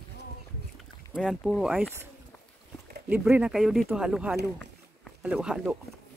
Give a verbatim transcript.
Ayan, puro ice. Libre na kayo dito, halo-halo. Halo-halo.